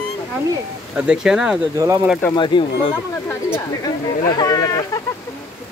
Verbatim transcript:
देखिए ना जो झोला मला टमाती हूँ